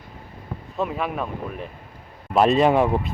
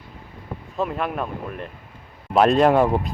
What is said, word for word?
섬향나무 원래 말량하고